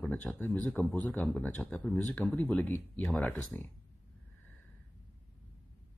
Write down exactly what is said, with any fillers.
करना चाहता है, म्यूजिक कंपोजर काम करना चाहता है, पर म्यूजिक कंपनी बोलेगी ये हमारा आर्टिस्ट नहीं है।